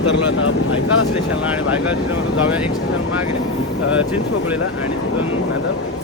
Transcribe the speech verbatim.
उतरलो आता भायखळा स्टेशनला आणि भायखळा स्टेशनवरून जाऊया एक स्टेशन मागे चिंचपोकळीला आणि तिथून आता